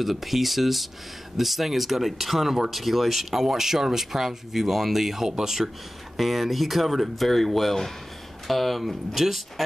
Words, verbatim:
the pieces. This thing has got a ton of articulation. I watched Shartimus Prime's review on the Hulkbuster, and he covered it very well. Um, just